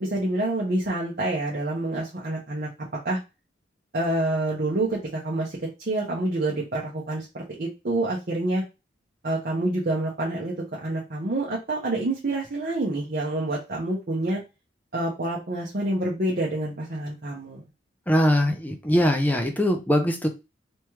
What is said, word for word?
bisa dibilang lebih santai ya dalam mengasuh anak-anak. Apakah, eee, dulu ketika kamu masih kecil kamu juga diperlakukan seperti itu akhirnya, eee, kamu juga melakukan hal itu ke anak kamu atau ada inspirasi lain nih yang membuat kamu punya, eee, pola pengasuhan yang berbeda dengan pasangan kamu? Nah, i iya iya, itu bagus tuh.